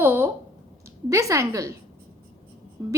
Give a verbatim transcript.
So this angle